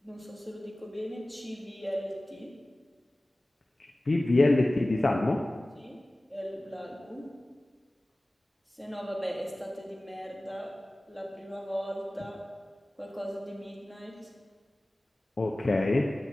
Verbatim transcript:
non so se lo dico bene, C V L T. C V L T di Salmo? Sì, è l'album. Se no, vabbè, Estate di merda, La prima volta, qualcosa di Midnight. Ok.